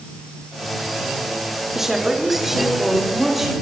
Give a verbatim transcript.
Shepherd was chief for much